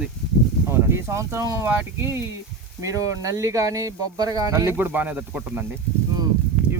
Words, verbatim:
ఈ సంవత్సరం వాటికి మీరు నల్లి కానీ బొబ్బర కానీ నల్లి కూడా బాగానే తట్టుకుంటుందండి.